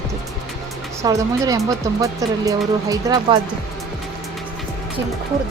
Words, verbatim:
ಸಾವಿರದ ಒಂಬೈನೂರ ಎಂಬತ್ತೊಂಬತ್ತರಲ್ಲಿ ಅವರು ಹೈದರಾಬಾದ್ ಚಿಲ್ಕೂರ್